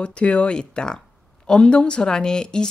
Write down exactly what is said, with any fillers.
되어 있다. 엄동설안의 이